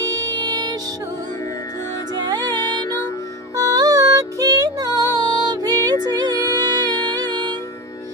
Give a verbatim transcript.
শুধু যেন আঁখি না ভেজে